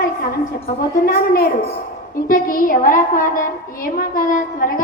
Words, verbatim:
కథను చెప్పబోతున్నాను నేడు. ఇంతకీ ఎవరా ఫాదర్? ఏమో కదా, త్వరగా